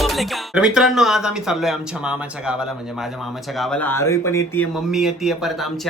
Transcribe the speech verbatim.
तर मित्रांनो आज आम्ही चाललोय आमच्या मामाच्या गावाला, म्हणजे माझ्या मामाच्या गावाला. आरोही पण येते, मम्मी येते, परत आमची